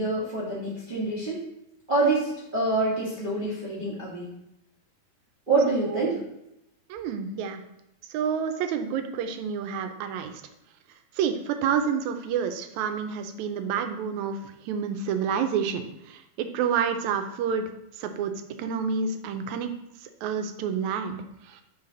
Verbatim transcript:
uh, for the next generation, or is or it is slowly fading away? What do you think? Hmm, yeah. So, such a good question you have arised. See, for thousands of years, farming has been the backbone of human civilization. It provides our food, supports economies, and connects us to land.